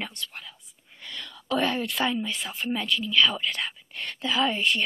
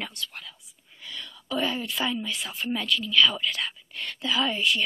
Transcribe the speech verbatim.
knows what else. Or I would find myself imagining how it had happened, that I, she